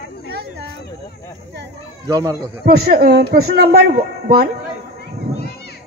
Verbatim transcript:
প্রশ্ন number one